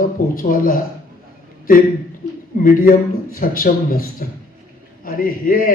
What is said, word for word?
पोचवायला ते मीडियम सक्षम नसतं आणि हे